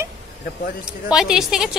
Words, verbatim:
পঁয়ত্রিশ থেকে